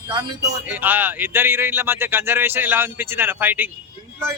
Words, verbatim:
ఇద్దరు హీరోయిన్ల మధ్య కన్జర్వేషన్ ఎలా అనిపించింది అన్న ఫైటింగ్? ఇంట్లో